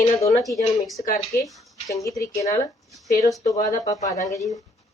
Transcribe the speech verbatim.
ਇਹਨਾਂ ਦੋਨਾਂ ਚੀਜ਼ਾਂ ਨੂੰ ਮਿਕਸ ਕਰਕੇ ਚੰਗੀ ਤਰੀਕੇ ਨਾਲ ਫਿਰ ਉਸ ਤੋਂ ਬਾਅਦ ਆਪਾਂ ਪਾ ਦਾਂਗੇ ਜੀ